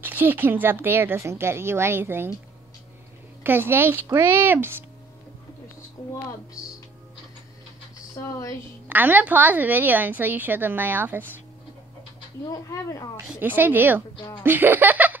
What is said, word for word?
chickens up there doesn't get you anything. Because they squibs. They're squabs. So as you... I'm going to pause the video until you show them my office. You don't have an office. Yes, oh, I do. I forgot.